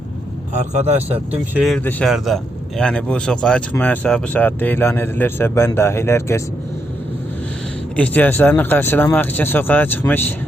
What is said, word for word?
Arkadaşlar tüm şehir dışarıda. Yani bu sokağa çıkma yasağı bu saatte ilan edilirse ben dahil herkes ihtiyaçlarını karşılamak için sokağa çıkmış.